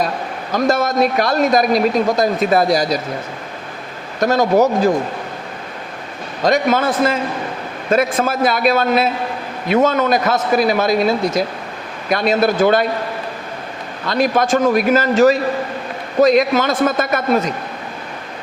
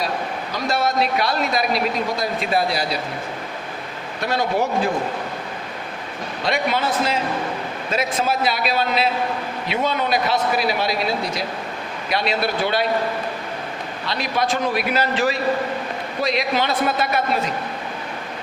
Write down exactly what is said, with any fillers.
અમદાવાદની કાલની તારીખની મિટિંગ પતાવીને સીધા આજે હાજર થયા છે. તમે એનો ભોગ જોવો. હરેક માણસને, દરેક સમાજના આગેવાનને, યુવાનોને ખાસ કરીને મારી વિનંતી છે કે આની અંદર જોડાય. આની પાછળનું વિજ્ઞાન જોઈ કોઈ એક માણસમાં તાકાત નથી.